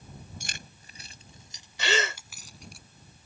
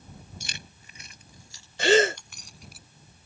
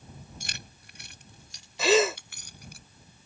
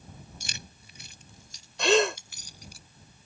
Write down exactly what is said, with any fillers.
(no speech)